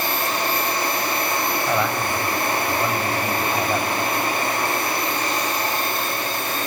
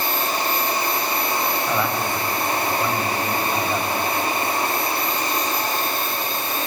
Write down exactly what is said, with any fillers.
Bye bye.